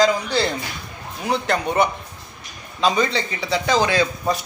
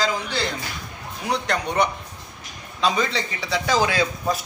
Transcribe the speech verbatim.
வந்து முந்நூற்றி ஐம்பது ரூபா. நம்ம வீட்டில் கிட்டத்தட்ட ஒரு ஃபஸ்ட்